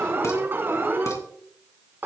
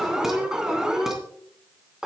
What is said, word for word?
(no speech)